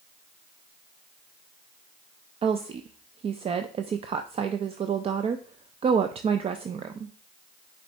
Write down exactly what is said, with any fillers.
"Elsie," he said as he caught sight of his little daughter, "go up to my dressing room."